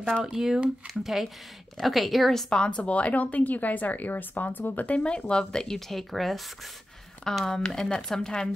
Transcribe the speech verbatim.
about you, okay? Okay, irresponsible. I don't think you guys are irresponsible, but they might love that you take risks, um, and that sometimes